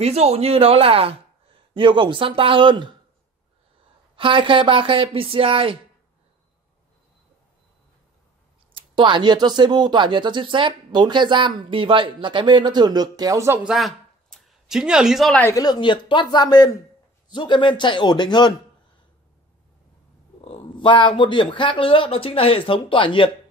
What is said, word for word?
Ví dụ như đó là nhiều cổng SATA hơn, hai khe ba khe pê xê i, tỏa nhiệt cho xê pê u, tỏa nhiệt cho chipset, bốn khe RAM. Vì vậy là cái main nó thường được kéo rộng ra. Chính nhờ lý do này cái lượng nhiệt toát ra main giúp cái main chạy ổn định hơn. Và một điểm khác nữa đó chính là hệ thống tỏa nhiệt